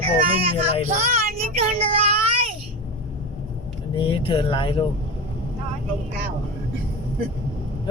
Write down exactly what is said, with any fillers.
โอ้ไม่มีอะไรเลยพ่อนี่เทิร์นอะไรอันนี้เทิร์นไลท์ลูกลงเก้า